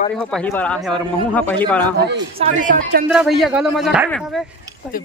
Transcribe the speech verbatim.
हो पहली बार आ है और महू हा पहली बार आ हो चंद्रा भैया गलो मजा